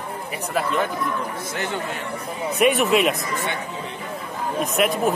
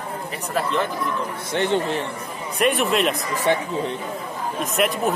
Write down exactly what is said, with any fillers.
Essa daqui, olha que bonitona. Seis ovelhas. Seis ovelhas. E sete burreiros. E sete burreiros.